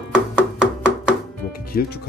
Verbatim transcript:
이렇게 길쭉하게